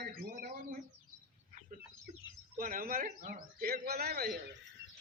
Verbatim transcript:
જોવા જવાનું પણ અમારે એક વાર આવ્યા છે